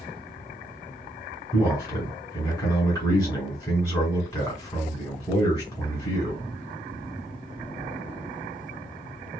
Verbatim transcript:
Too often, in economic reasoning, things are looked at from the employer's point of view.